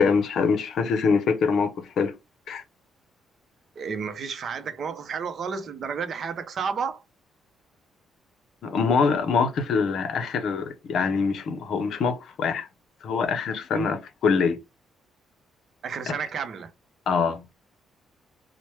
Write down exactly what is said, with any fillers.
مش ح- مش حاسس إني فاكر موقف حلو. إيه، مفيش في حياتك موقف حلو خالص للدرجة دي؟ حياتك صعبة؟ مو- مواقف الآخر يعني مش هو مش موقف واحد، هو آخر سنة في الكلية. آخر سنة كاملة؟ اه.